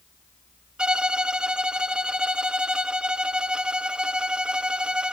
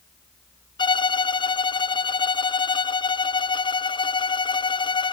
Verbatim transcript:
(no speech)